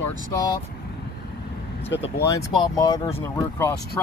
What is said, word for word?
Start stop. It's got the blind spot monitors and the rear cross track.